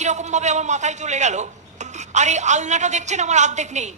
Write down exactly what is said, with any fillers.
কিরকম ভাবে আমার মাথায় চলে গেল। আর এই আলনাটা দেখছেন আমার অর্ধেক নেই,